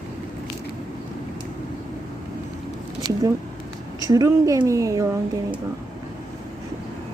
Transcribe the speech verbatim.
지금 주름개미의 여왕개미가